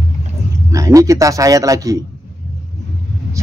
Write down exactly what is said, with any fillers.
Nah, ini kita sayat lagi.